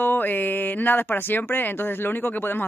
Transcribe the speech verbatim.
eh, nada es para siempre, entonces lo único que podemos